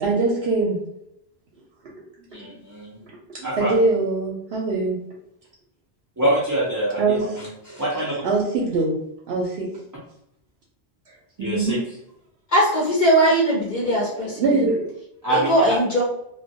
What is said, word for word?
I just came. Mm-hmm. I did. Oh, how are you? What went you at the I at the was what kind of I was sick though. I was sick. you're Mm-hmm. sick? Ask officer why you no be there as No, president. you, I He mean go uh, enjoy.